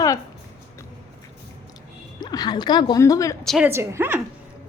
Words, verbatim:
হালকা গন্ধ বের ছেড়েছে। হ্যাঁ,